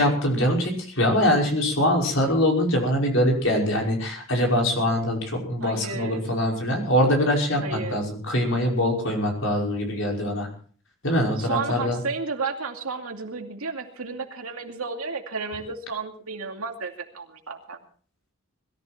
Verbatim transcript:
yaptım, canım çekti gibi ama yani şimdi soğan sarılı olunca bana bir garip geldi. Hani acaba soğanın tadı çok mu baskın olur Hayır. falan filan. Orada biraz şey yapmak Hayır. lazım. Kıymayı bol koymak lazım gibi geldi bana. Değil mi? O Soğanı taraflarda. haşlayınca zaten soğanın acılığı gidiyor ve fırında karamelize oluyor ya, karamelize soğanın tadı inanılmaz lezzetli olur zaten.